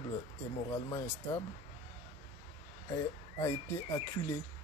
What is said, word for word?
et moralement instable a été acculé.